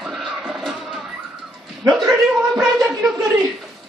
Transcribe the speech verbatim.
Notre Dame, on va prendre un kilo, Fleury.